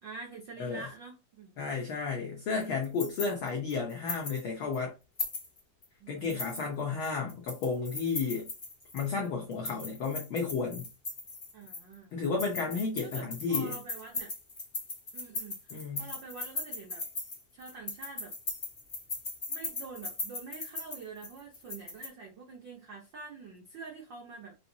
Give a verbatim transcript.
อ่าเห็นสรีระเนาะใช่ใช่เสื้อแขนกุดเสื้อสายเดี่ยวเนี่ยห้ามเลยใส่เข้าวัดกางเกงขาสั้นก็ห้ามกระโปรงที่มันสั้นกว่าหัวเข่าเนี่ยก็ไม่ไม่ควรมันถือว่าเป็นการไม่ให้เกียรติสถานที่พอเราไปวัดเนี่ยอืมอืมพอเราไปวัดเราก็จะเห็นแบบชาวต่างชาติแบบไม่โดนแบบโดนไม่ให้เข้าเยอะนะเพราะว่าส่วนใหญ่ก็จะใส่พวกกางเกงขาสั้นเสื้อที่เขามาแบบ